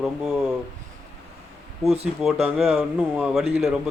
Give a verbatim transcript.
ரொம்ப ஊசி போட்டாங்க, இன்னும் வலியில் ரொம்ப